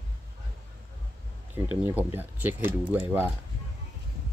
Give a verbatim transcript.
ซึ่งตัวนี้ผมจะเช็คให้ดูด้วยว่า